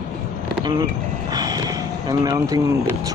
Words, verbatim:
and and mounting the